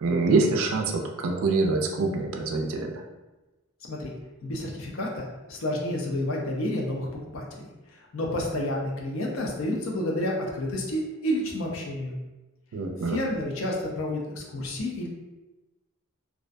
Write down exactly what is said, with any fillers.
М, есть ли шанс вот конкурировать с крупными производителями? Смотри, без сертификата сложнее завоевать доверие новых покупателей, но постоянные клиенты остаются благодаря открытости и личному общению. Мгм. Фермеры часто проводят экскурсии